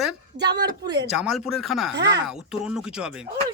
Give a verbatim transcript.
জামালপুরের জামালপুরের খানা না না উত্তর অন্য কিছু হবে।